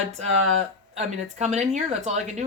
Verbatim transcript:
But, uh, I mean, it's coming in here. That's all I can do.